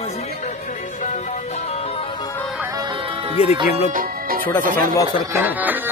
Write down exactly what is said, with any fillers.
ये देखिए हम लोग छोटा सा साउंड बॉक्स रखे हैं।